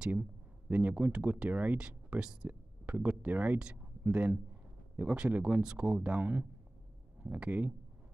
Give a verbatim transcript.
team, then you're going to go to the right, press the, go to the right, and then you're actually going to scroll down. Okay,